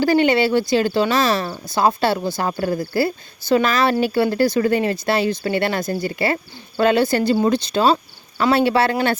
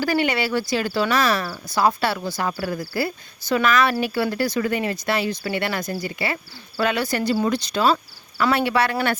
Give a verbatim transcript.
சுடுதண்ணியில் வேக வச்சு எடுத்தோன்னா சாஃப்டாக இருக்கும் சாப்பிட்றதுக்கு. ஸோ நான் இன்றைக்கி வந்துட்டு சுடுதண்ணி வச்சு தான் யூஸ் பண்ணி தான் நான் செஞ்சுருக்கேன். ஓரளவு செஞ்சு முடிச்சிட்டோம். ஆமாம், இங்கே பாருங்கள், நான்